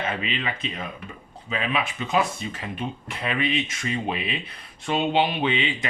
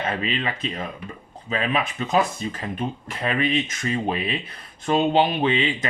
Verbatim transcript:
I really like it uh, very much because you can do carry it three way. So one way that